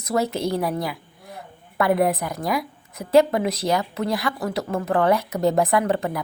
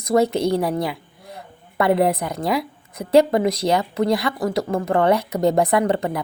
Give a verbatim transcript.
sesuai keinginannya. Pada dasarnya, setiap manusia punya hak untuk memperoleh kebebasan berpendapat.